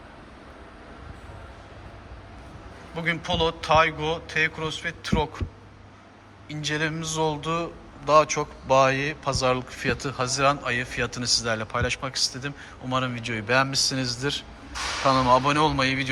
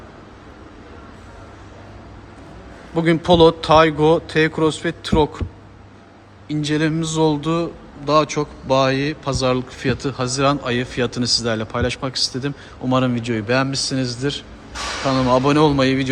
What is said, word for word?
Bugün Polo, Taygo, T-Cross ve Trok incelememiz oldu. Daha çok bayi pazarlık fiyatı, Haziran ayı fiyatını sizlerle paylaşmak istedim. Umarım videoyu beğenmişsinizdir. Kanalıma abone olmayı, video